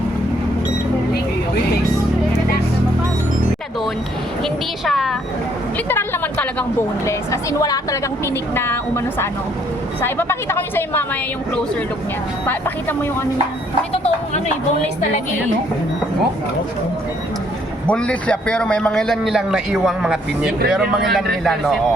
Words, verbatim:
Doon, hindi siya literal naman talagang boneless. As in, wala talagang tinik na umano sa ano. Sa ipapakita ko yun sa'yo mamaya yung closer look niya. Pa pakita mo yung ano niya. Kasi totoong ano eh, boneless talaga eh. Oh? Boneless siya pero may mga ilan nilang naiwang mga tinik. Pero mga ilan nila no.